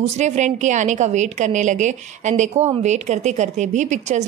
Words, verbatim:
दूसरे फ्रेंड के आने का वेट करने लगे। एंड देखो हम वेट करते करते भी पिक्चर्स